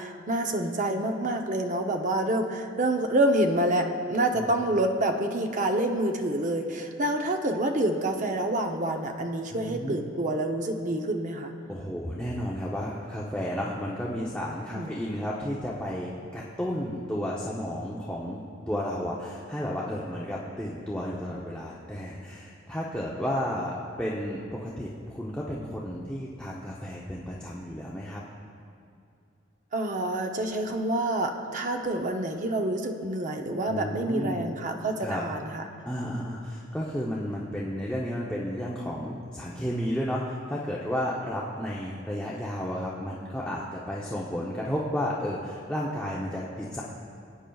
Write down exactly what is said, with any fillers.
น่าสนใจมากๆเลยเนาะแบบว่าเริ่มเริ่มเริ่มเห็นมาแล้วน่าจะต้องลดแบบวิธีการเล่นมือถือเลยแล้วถ้าเกิดว่าดื่มกาแฟระหว่างวันอ่ะอันนี้ช่วยให้ตื่นตัวแล้วรู้สึกดีขึ้นไหมคะโอ้โหแน่นอนครับว่ากาแฟเนาะมันก็มีสารคาเฟอีนครับที่จะไปกระตุ้นตัวสมองของตัวเราอะให้แบบว่าเออเหมือนกับตื่นตัวอยู่ตลอดเวลาแต่ถ้าเกิดว่าเป็นปกติคุณก็เป็นคนที่ทานกาแฟเป็นประจำอยู่แล้วไหมครับเอ่อจะใช้คำว่าถ้าเกิดวันไหนที่เรารู้สึกเหนื่อยหรือว่าอืแบบไม่มีแรมงค่ะก็จะครับทานค่ะอ่าๆๆก็คือมันมันเป็นในเรื่องนี้มันเป็นเรื่องของสารเคมีด้วยเนาะถ้าเกิดว่ารับในระยะยาวอะครับมันก็อาจจะไปส่งผลกระทบว่าเออร่างกายมันจะติดสาร